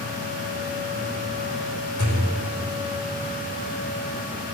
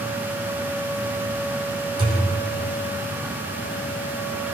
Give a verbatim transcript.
(no speech)